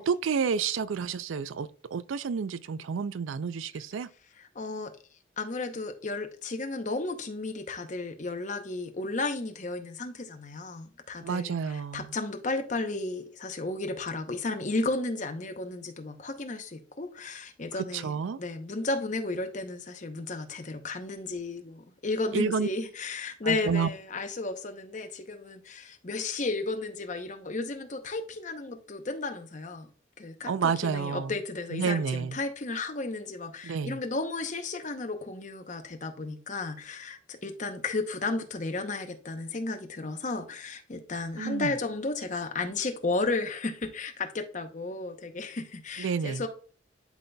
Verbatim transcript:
어떻게 시작을 하셨어요? 그래서 어 어떠셨는지 좀 경험 좀 나눠 주시겠어요? 어 아무래도 열 지금은 너무 긴밀히 다들 연락이 온라인이 되어 있는 상태잖아요. 그 다들 맞아요. 답장도 빨리빨리 사실 오기를 바라고 이 사람이 읽었는지 안 읽었는지도 막 확인할 수 있고 예전에 그쵸. 네 문자 보내고 이럴 때는 사실 문자가 제대로 갔는지 뭐 읽었 읽었는지 맞아요. 네네 알 수가 없었는데 지금은 몇 시에 읽었는지 막 이런 거 요즘은 또 타이핑하는 것도 뜬다면서요. 그 어 카톡 기능이 맞아요. 업데이트돼서 이 사람이 지금 네네. 타이핑을 하고 있는지 막 이런 네. 게 너무 실시간으로 공유가 되다 보니까 저 일단 '그 부담부터 내려놔야겠다.'는 생각이 들어서 일단 한 달 음. 정도 제가 안식월을 갖겠다고 되게 네네. 재수없